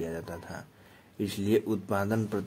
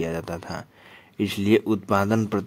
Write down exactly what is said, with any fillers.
किया जाता था, इसलिए उत्पादन